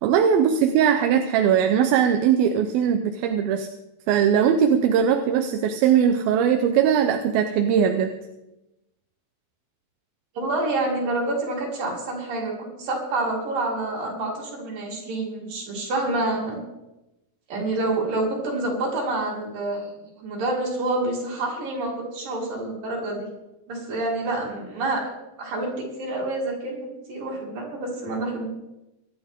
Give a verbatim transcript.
والله بُصّي فيها حاجات حلوة، يعني مثلًا أنتِ قُلتِ لي إنِّك بتحبّي الرسم، فلو أنتِ كنتِ جرّبتِ بس ترسمي الخرايط وكده، لأ كنتِ هتحبّيها بجد. والله يعني درجاتي ما كانتش أحسن حاجة، كنت ثابتة على طول على أربعتاشر من عشرين، مش مش فاهمة. يعني لو لو كنت مضبطة مع ال- المدرس وهو بيصحح لي ما كنتش هوصل للدرجة دي. بس يعني لا، ما حاولت كتير قوي اذاكرها كتير واحبها بس ما بحب.